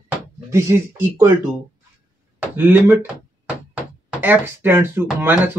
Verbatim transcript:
this is equal to limit x tends to minus